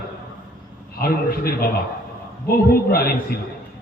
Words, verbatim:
হারুন রশিদের বাবা বহুত বড় আলিম ছিল।